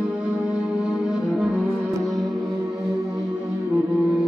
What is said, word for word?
(no speech)